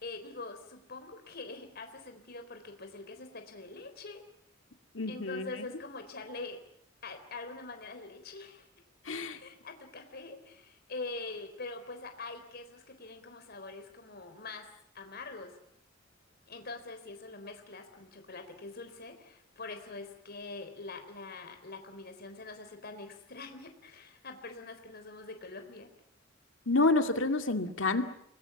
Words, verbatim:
Eh, digo, supongo que hace sentido porque pues el queso está hecho de leche. Uh-huh. Entonces es como echarle a, a alguna manera de leche a tu café. Eh, pero pues hay quesos que tienen como sabores como más amargos. Entonces si eso lo mezclas con chocolate que es dulce, por eso es que la, la, la combinación se nos hace tan extraña a personas que no somos de Colombia. No, a nosotros nos encanta.